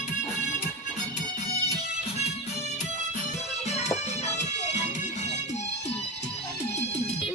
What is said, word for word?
(no speech)